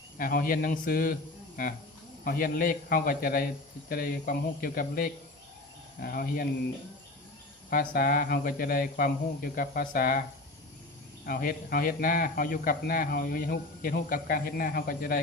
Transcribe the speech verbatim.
เขาเรียนหนังสือเขาเรียนเลขเขาก็จะได้จะได้ความรู้เกี่ยวกับเลขเขาเรียนภาษาเขาก็จะได้ความรู้เกี่ยวกับภาษาเอาเฮ็ดเอาเฮ็ดหน้าเขาอยู่กับหน้าเขาอยู่เฮ็ดรู้กับการเฮ็ดหน้าเขาก็จะได้